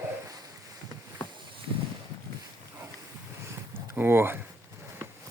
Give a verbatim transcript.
О,